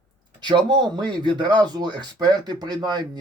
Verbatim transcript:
Чому ми відразу, експерти принаймні,